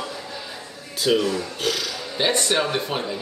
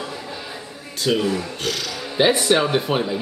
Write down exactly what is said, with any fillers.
to that sounded funny. Like